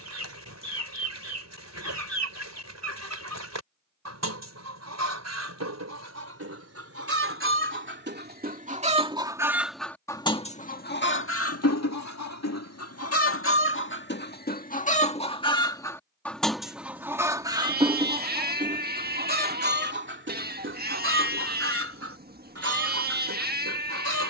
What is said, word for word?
(no speech)